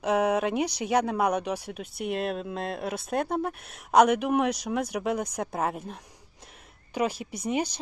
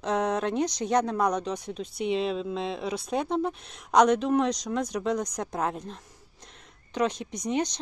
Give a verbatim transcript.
Раніше я не мала досвіду з цими рослинами, але думаю, що ми зробили все правильно. Трохи пізніше